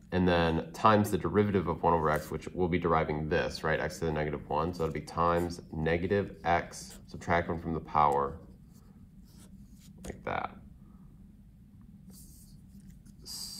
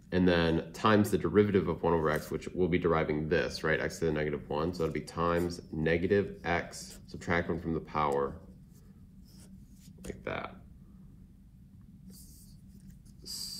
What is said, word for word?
and then times the derivative of one over x, which we'll be deriving this, right? X to the negative one. So it'll be times negative x, subtract one from the power, like that.